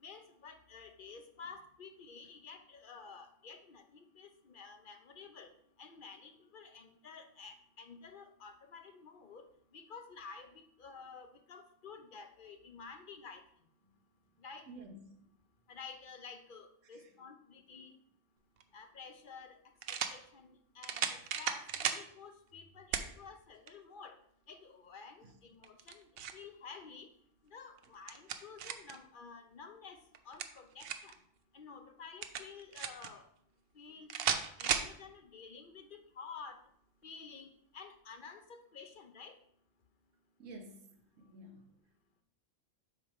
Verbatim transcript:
Means, but uh, days pass quickly, yet uh, yet nothing feels memorable, and many people enter uh, enter the automatic mode because life be, uh, becomes too de- demanding, I think. Like Yes. right, uh, like uh, responsibility, uh, pressure, expectation, and stress really push people into a survival mode. Like when emotion feel heavy, the mind chooses num- uh, numbness or protection, and autopilot feel uh, feels rather than dealing with the thought, feeling, and unanswered question. Right? Yes. Yeah.